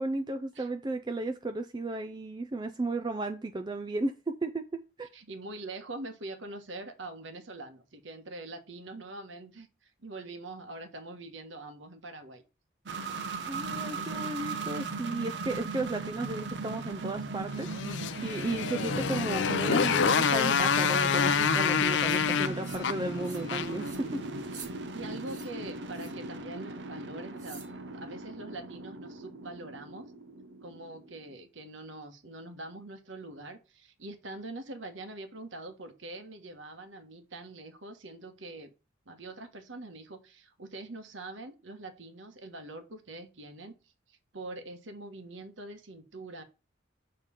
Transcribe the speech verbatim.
Bonito justamente de que lo hayas conocido ahí, se me hace muy romántico también. Y muy lejos me fui a conocer a un venezolano, así que entre latinos nuevamente y volvimos, ahora estamos viviendo ambos en Paraguay. Ay, qué bonito. Sí, es que, es que los latinos sí que estamos en todas partes y, y se siente como, como una visita en casa cuando conoces a latino cuando estás en otra parte del mundo también. Y algo que para que también valores, o sea, a veces los latinos nos subvaloramos, como que, que no, nos, no nos damos nuestro lugar. Y estando en Azerbaiyán había preguntado por qué me llevaban a mí tan lejos, siendo que había otras personas. Me dijo, ustedes no saben, los latinos, el valor que ustedes tienen por ese movimiento de cintura